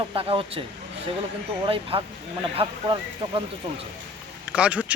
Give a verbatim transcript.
টাকা হচ্ছে সেগুলো কিন্তু ওরাই ভাগ মানে ভাগ করার চক্রান্ত চলছে। কাজ হচ্ছে